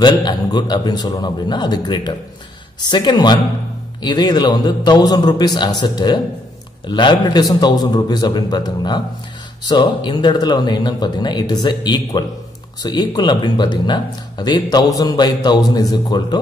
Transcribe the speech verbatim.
Well and good அப்படின்னு சொல்லணும் அப்படின்னா அது கிரேட்டர். செகண்ட் ஒன், இதே இதுல வந்து thousand rupees asset, லைபிலிட்டிஸும் thousand rupees அப்படின்னு பாத்தீங்கன்னா, சோ இந்த இடத்துல வந்து என்னன்னு பாத்தீங்கன்னா it is equal. So equal அப்படின்னு பாத்தீங்கன்னா அதே thousand five thousand is equal to